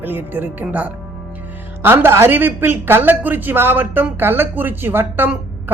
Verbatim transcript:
வெளியிட்டிருக்கின்றார். அந்த அறிவிப்பில் கள்ளக்குறிச்சி மாவட்டம், கள்ளக்குறிச்சி வட்டம்,